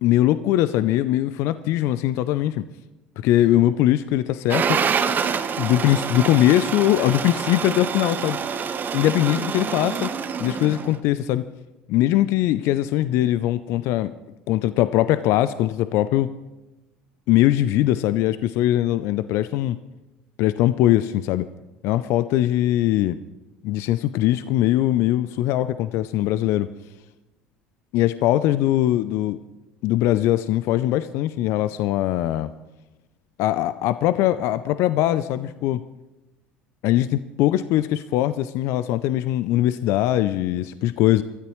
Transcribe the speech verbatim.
meio loucura, sabe? Meio, meio fanatismo, assim, totalmente. Porque o meu político, ele tá certo do, prin- do começo, ao- do princípio até o final, sabe? Independente do que ele faça, das coisas que aconteçam, sabe? Mesmo que, que as ações dele vão contra, contra a tua própria classe, contra o teu próprio meio de vida, sabe? E as pessoas ainda, ainda prestam, prestam apoio, assim, sabe? É uma falta de, de senso crítico meio, meio surreal que acontece no brasileiro. E as pautas do, do, do Brasil, assim, fogem bastante em relação a, a, a própria, a própria base, sabe? Tipo, a gente tem poucas políticas fortes, assim, em relação até mesmo universidade, esse tipo de coisa.